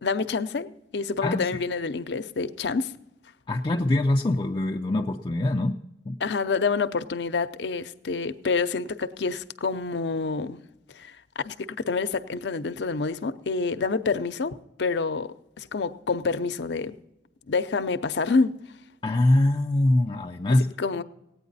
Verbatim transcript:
Dame chance, y supongo que Ah, también sí. viene del inglés, de chance. Ah, claro, tienes razón, pues, de, de una oportunidad, ¿no? Ajá, da- dame una oportunidad, este, pero siento que aquí es como... Ah, es que creo que también está, entra dentro del modismo. Eh, dame permiso, pero así como con permiso de déjame pasar. Ah, además, Así como...